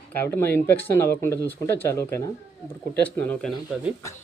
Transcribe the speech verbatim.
కాబట్టి మన ఇన్ఫెక్షన్ అవ్వకుండా చూసుకుంటే చాలు. ఓకేనా? ఇప్పుడు కుట్టేస్తున్నాను. ఓకేనా? అది